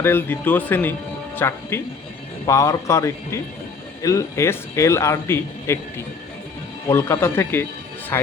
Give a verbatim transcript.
Rail দ্বিতীয় শ্রেণী চারটি, পাওয়ার কার একটি, এল এস এল আর ডি একটি। কলকাতা থেকে